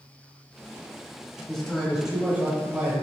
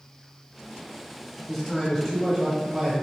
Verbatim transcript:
This time is too much occupied